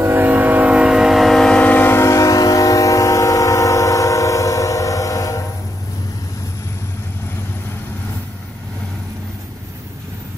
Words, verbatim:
(no speech)